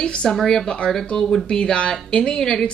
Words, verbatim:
brief summary of the article would be that in the United